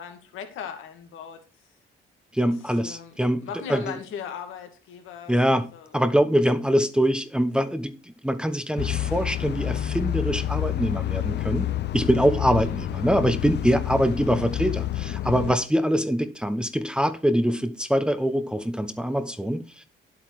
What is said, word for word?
einen Tracker einbaut. Wir haben Das, alles. Wir ähm, haben, machen ja äh, manche Arbeitgeber. ja, Ähm, aber glaub mir, wir haben alles durch. Ähm, wa- die, die, man kann sich gar nicht vorstellen, wie erfinderisch Arbeitnehmer werden können. Ich bin auch Arbeitnehmer, ne? Aber ich bin eher Arbeitgebervertreter. Aber was wir alles entdeckt haben, es gibt Hardware, die du für zwei drei Euro kaufen kannst bei Amazon.